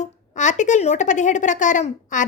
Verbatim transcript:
article నూట పదిహేడు ప్రకారం